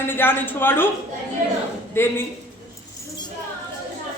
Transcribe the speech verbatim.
ధ్యానించువాడు దేన్ని